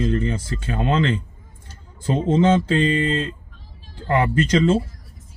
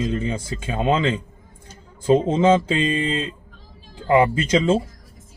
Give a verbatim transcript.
ਜਿਹੜੀਆਂ ਸਿੱਖਿਆਵਾਂ ਨੇ ਸੋ ਉਹਨਾਂ ਤੇ ਆਪ ਵੀ ਚੱਲੋ